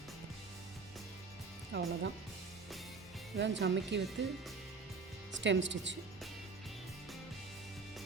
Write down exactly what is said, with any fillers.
அவ்வளோதான். இதுதான் ஜமிக்கி with stem stitch.